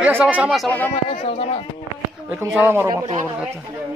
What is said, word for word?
Ya sama-sama, sama-sama, sama-sama. Waalaikumsalam warahmatullahi wabarakatuh.